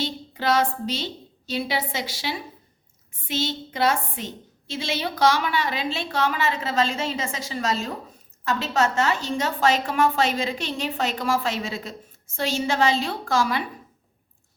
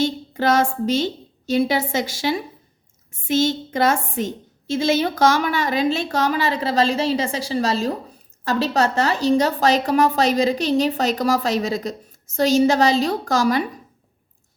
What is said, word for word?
B cross B intersection C cross C. இதுலயும் காமனா ரெண்டுலயும் காமனா இருக்கிற வேல்யூ தான் இன்டர்செக்ஷன் வேல்யூ. அப்படி பார்த்தா இங்க five comma five இருக்கு, இங்க five comma five இருக்கு. சோ இந்த வேல்யூ காமன்.